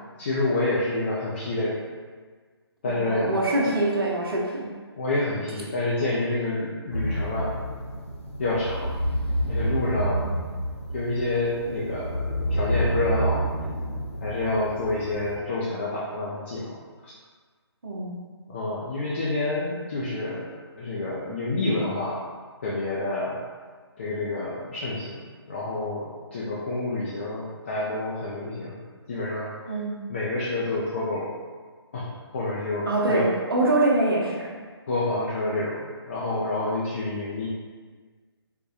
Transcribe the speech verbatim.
其实我也是一个很 P 的人，但是我我是 P， 对，我是 P。我也很 P， 但是鉴于这个旅程啊比较长，那个路上有一些那个条件不是很好，还是要做一些周全的打算和计划。嗯。嗯，因为这边就是这个营地文化特别的这个这个盛行，然后这个公路旅行大家都很流行，基本上嗯。每个车都有拖钩，后面就啊，对，拖欧洲这边也是。拖房车这种，然后然后就去营地。